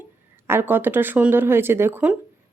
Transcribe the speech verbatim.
আর কতটা সুন্দর হয়েছে দেখুন।